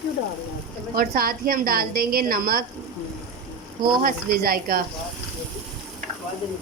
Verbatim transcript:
और साथ ही हम डाल देंगे नमक, वो हस्बे जायका।